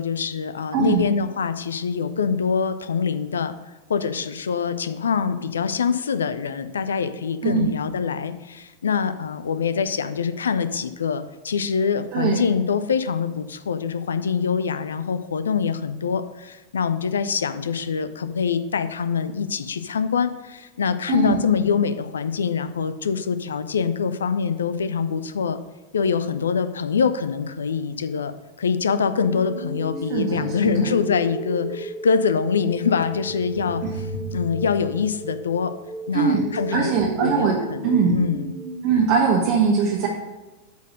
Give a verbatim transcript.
就是啊、呃、那边的话，其实有更多同龄的，或者是说情况比较相似的人，大家也可以更聊得来。嗯、那呃，我们也在想，就是看了几个，其实环境都非常的不错，就是环境优雅，然后活动也很多。那我们就在想，就是可不可以带他们一起去参观？那看到这么优美的环境，然后住宿条件各方面都非常不错，又有很多的朋友，可能可以这个可以交到更多的朋友，比两个人住在一个鸽子笼里面吧，就是要嗯要有意思的多。那看看而且而且我嗯嗯嗯，而且我建议就是在